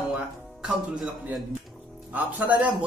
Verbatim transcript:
Come to the player. Up Saturday.